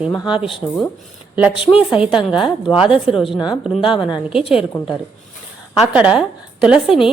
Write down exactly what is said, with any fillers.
శ్రీ మహావిష్ణువు లక్ష్మీ సహితంగా ద్వాదశి రోజున బృందావనానికి చేరుకుంటారు. అక్కడ తులసిని